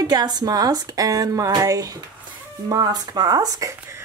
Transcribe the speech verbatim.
gas mask and my mask mask.